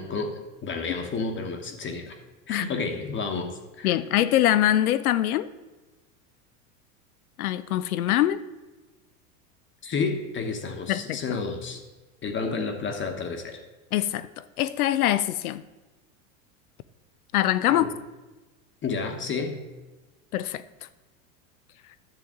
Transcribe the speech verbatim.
con- bueno, yo no fumo, pero me sería. Ok, vamos. Bien, ahí te la mandé también. A ver, confirmame. Sí, aquí estamos. Perfecto. Escena dos. El banco en la plaza de atardecer. Exacto. Esta es la decisión. ¿Arrancamos? Ya, sí. Perfecto.